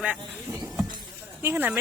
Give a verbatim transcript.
แม่นี่ขนาด